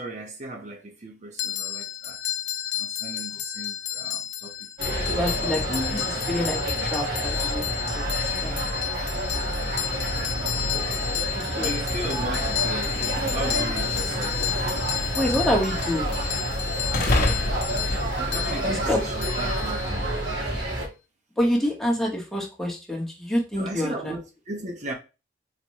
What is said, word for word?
Sorry, I still have like a few questions I'd like to ask concerning the same um, topic. Because like this is feeling like a trap for me. When you feel want to do it, how do you reach yourself? Wait, what are we doing? I stop. But you didn't answer the first question. Do you think I you're said I'm drunk? not definitely.